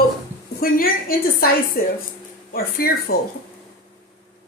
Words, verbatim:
When you're indecisive or fearful,